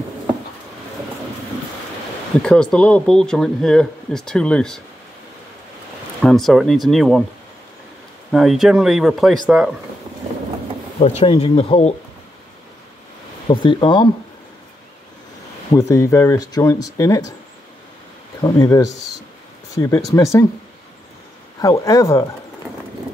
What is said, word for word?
because the lower ball joint here is too loose, and so it needs a new one. Now you generally replace that by changing the hole of the arm with the various joints in it. Currently there's a few bits missing. However,